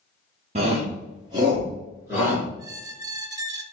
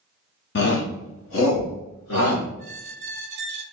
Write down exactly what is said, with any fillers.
(no speech)